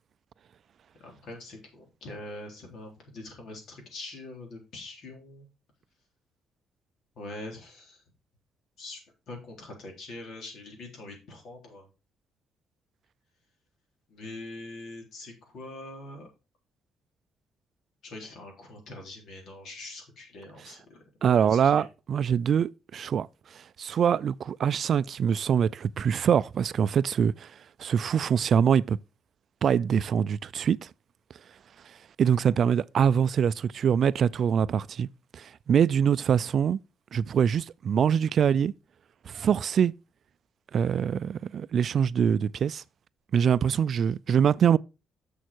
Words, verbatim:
Le problème, c'est que mon cas, ça va un peu détruire ma structure de pion. Ouais, je peux pas contre-attaquer là, j'ai limite envie de prendre. Mais tu sais quoi? J'ai envie de faire un coup interdit, mais non, je vais juste reculer. Hein, Alors là, moi j'ai deux choix. Soit le coup H cinq qui me semble être le plus fort, parce qu'en fait ce, ce fou foncièrement il peut pas être défendu tout de suite. Et donc ça permet d'avancer la structure, mettre la tour dans la partie. Mais d'une autre façon, je pourrais juste manger du cavalier, forcer euh, l'échange de, de pièces. Mais j'ai l'impression que je, je vais maintenir mon